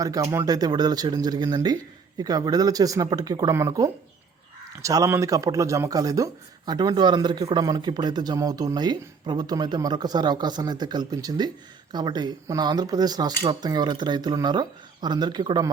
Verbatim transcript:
వారికి అమౌంట్ అయితే విడుదల చేయడం జరిగిందండి. ఇక విడుదల చేసినప్పటికీ కూడా మనకు చాలామందికి అప్పట్లో జమ కాలేదు. అటువంటి వారందరికీ కూడా మనకి ఇప్పుడైతే జమ అవుతున్నాయి. ప్రభుత్వం అయితే మరొకసారి అవకాశాన్ని అయితే కల్పించింది. కాబట్టి మన ఆంధ్రప్రదేశ్ రాష్ట్ర వ్యాప్తంగా ఎవరైతే రైతులు ఉన్నారో వారందరికీ కూడా